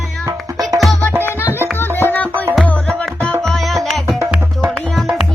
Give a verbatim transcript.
(no speech)